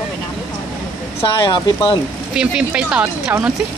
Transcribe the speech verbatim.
ใช่ครับพี่เปิ้ลฟิล์มฟิล์มไปต่อแถวนั้นสิ